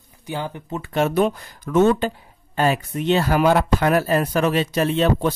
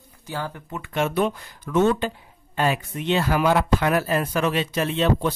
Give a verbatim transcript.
तो यहाँ पे पुट कर दूं रूट एक्स। ये हमारा फाइनल आंसर हो गया। चलिए अब